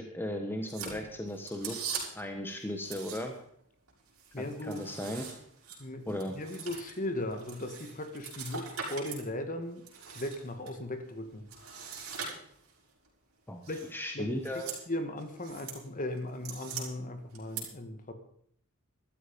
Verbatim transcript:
äh, links und rechts sind das so Lufteinschlüsse, oder? Kann, so, kann das sein? Oder? Ja, wie so Schilder, also dass sie praktisch die Luft vor den Rädern weg, nach außen wegdrücken. Oh, vielleicht Schilder. Hier am Anfang einfach, äh, am Anfang einfach mal ein